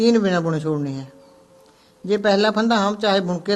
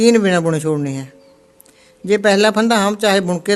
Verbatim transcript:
तीन बिना बुने छोड़ने हैं। ये पहला फंदा हम चाहे बुन के